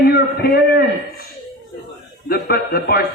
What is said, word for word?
Your parents. The, but the boy